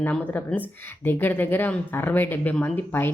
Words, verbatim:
నమ్ముతారా ఫ్రెండ్స్, దగ్గర దగ్గర అరవై డెబ్బై మంది పైన